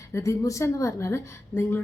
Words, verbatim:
രതിമൂർച്ച എന്ന് പറഞ്ഞാൽ നിങ്ങളുടെ